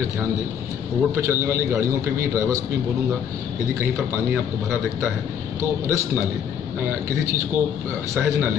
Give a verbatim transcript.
ध्यान दें। रोड पर चलने वाली गाड़ियों पे भी, ड्राइवर्स को भी बोलूँगा, यदि कहीं पर पानी आपको भरा दिखता है तो रिस्क ना लें, किसी चीज़ को सहज ना लें।